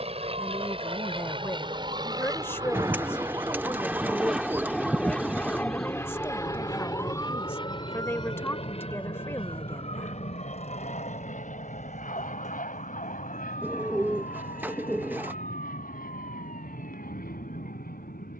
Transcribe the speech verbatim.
And even therewith he heard a shrill whistle, and then he knew it was Peter and the man stayed and held their peace, for they were talking together freely again now.